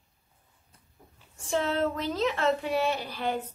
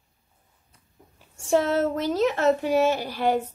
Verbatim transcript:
So when you open it, it has